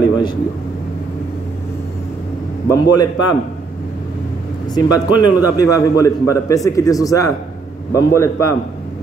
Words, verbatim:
l'évangile. Bon bolet pam. Si m'bat konn nous t'appeler va bolet m'bat persécuter sous ça. Bon bolet pam.